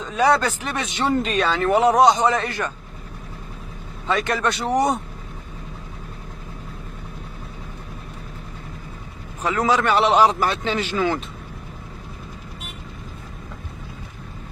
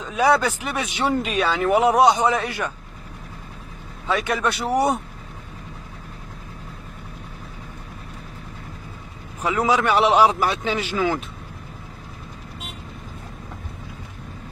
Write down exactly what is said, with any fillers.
لابس لبس جندي يعني، ولا راح ولا اجا. هاي كلبشوه خلوه مرمي على الارض مع اثنين جنود.